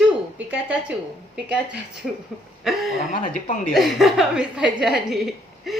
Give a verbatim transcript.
Cu, Pikachu, Pikachu. Orang mana? Jepang dia. Bisa jadi.